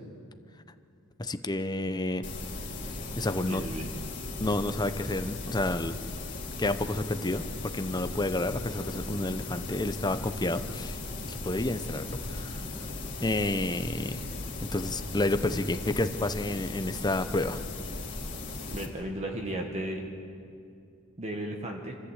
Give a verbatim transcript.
Así que Sahul no, no, no sabe qué hacer. O sea, queda un poco sorprendido porque no lo puede agarrar a pesar de ser un elefante. Él estaba confiado que podría encerrarlo. Eh, entonces Lai lo persigue. ¿Qué crees que pase en, en esta prueba? Está viendo la agilidad de, del elefante.